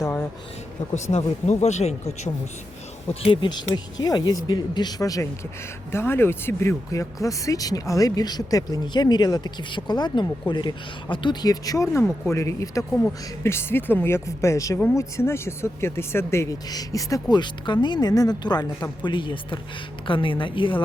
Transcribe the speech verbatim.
виглядає якось на вид. Ну, важенько чомусь. От є більш легкі, а є більш важенькі. Далі оці брюки, як класичні, але більш утеплені. Я міряла такі в шоколадному кольорі, а тут є в чорному кольорі і в такому більш світлому, як в бежевому. Ціна шістсот п'ятдесят дев'ять. Із такої ж тканини, не натуральна, там полієстер тканина, і